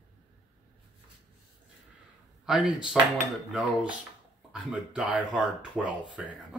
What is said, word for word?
I need someone that knows I'm a diehard twelve fan.